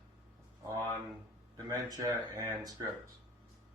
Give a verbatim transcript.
on dementia and scripts.